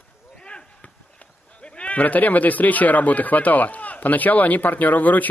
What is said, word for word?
Вратарям в этой встрече работы хватало. Поначалу они партнеров выручали.